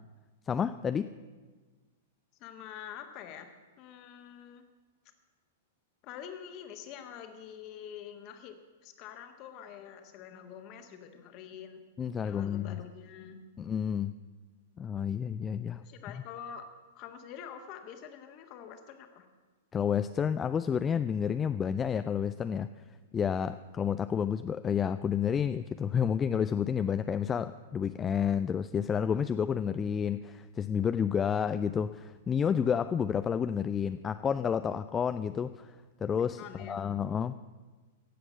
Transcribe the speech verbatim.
Sama tadi? Sama apa ya? Hmm, paling ini sih yang lagi ngehip sekarang tuh kayak Selena Gomez juga dengerin Hmm, Selena yang lagu Gomez. barunya. Mm. Oh iya iya iya. Itu sih paling. Kalau kamu sendiri, Ova, biasa dengerinnya kalau western apa? Kalau western aku sebenarnya dengerinnya banyak ya kalau western ya. Ya kalau menurut aku bagus ba- ya aku dengerin gitu. Mungkin kalau disebutin ya banyak kayak misal The Weeknd, terus ya Selena Gomez juga aku dengerin, Justin Bieber juga gitu. Nio juga aku beberapa lagu dengerin. Akon kalau tahu Akon gitu. Terus Akon ya. eh, eh,